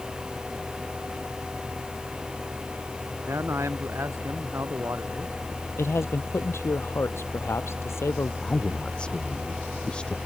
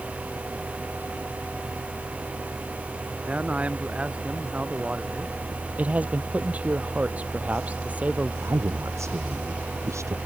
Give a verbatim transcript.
Then I am to ask him how the water is. It has been put into your hearts, perhaps, to say the... I will not say you.